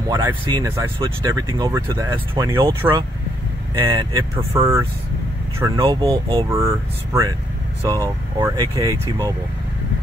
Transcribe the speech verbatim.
What I've seen is I switched everything over to the S twenty Ultra, and it prefers Chernobyl over Sprint, so or aka T-Mobile.